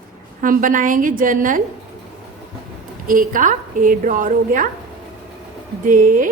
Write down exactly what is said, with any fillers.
हम बनाएंगे जर्नल। ए का ए ड्रॉअर हो गया, डे